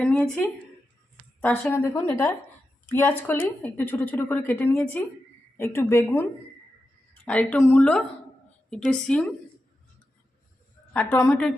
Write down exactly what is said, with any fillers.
নিয়েছি। তার সঙ্গে দেখুন এটা পেঁয়াজ কলি একটু ছোটো ছোটো করে কেটে নিয়েছি, একটু বেগুন আর একটু মূলো, একটু সিম আর টমেটো